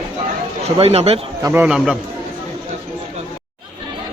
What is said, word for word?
সবাই নামের, আমরাও নামলাম।